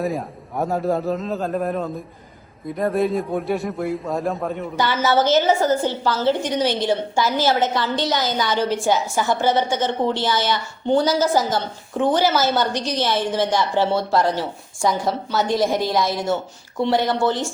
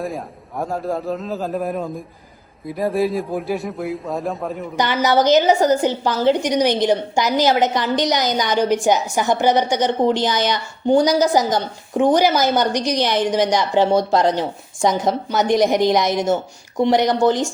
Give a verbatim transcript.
ആ നാട്ടിൽ നാട്ടിൽ നല്ല വേദന വന്ന് പിന്നെ അത് കഴിഞ്ഞ് പോലീസ് സ്റ്റേഷനിൽ പോയി എല്ലാം പറഞ്ഞു കൊടുത്തു. താൻ നവകേരള സദസ്സിൽ പങ്കെടുത്തിരുന്നുവെങ്കിലും തന്നെ അവിടെ കണ്ടില്ല എന്നാരോപിച്ച് സഹപ്രവർത്തകർ കൂടിയായ മൂന്നംഗ സംഘം ക്രൂരമായി മർദ്ദിക്കുകയായിരുന്നുവെന്ന് പ്രമോദ് പറഞ്ഞു. സംഘം മദ്യലഹരിയിലായിരുന്നു. കുമരകം പോലീസ്